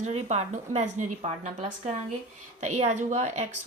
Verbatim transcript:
ਇਮੇਜਨਰੀ part ਨੂੰ ਇਮੈਜਨਰੀ part ਨਾਲ plus ਕਰਾਂਗੇ ਤਾਂ ਇਹ ਆ ਜਾਊਗਾ ਐਕਸ